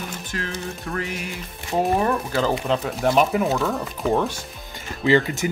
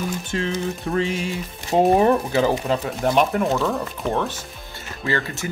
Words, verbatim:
two, three, four. We got to open up them up in order, of course. We are continuing.